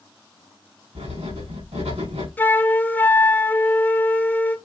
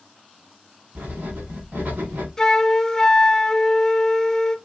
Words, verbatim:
(no speech)